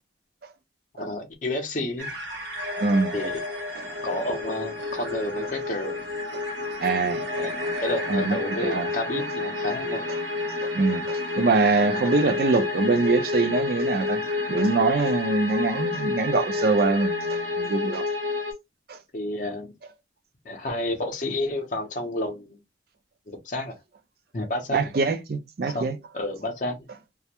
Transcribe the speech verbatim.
Ờ, u ép xê nữa. Ừ. Thì có ông uh, Conor McGregor, À, cái đội ừ, lần đầu với lại uh, Khabib thì là khá là nổi. ừ. Nhưng mà không biết là cái luật ở bên u ép xê nó như thế nào ta? Dũng nói ngắn ngắn ngắn gọn sơ qua dùng rồi. Thì uh, hai võ sĩ vào trong lồng lồng giác à? Hay bát giác? Bát giác chứ, bát giác. Ở bát giác